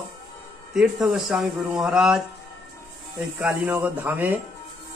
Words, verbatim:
तीर्थ गोस्वामी गुरु महाराज এই কালীনগর ধামে